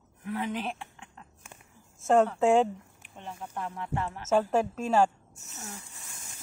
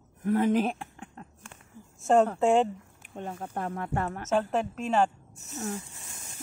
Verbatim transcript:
Mani. Salted. Walang katama-tama. Salted peanuts. Mm.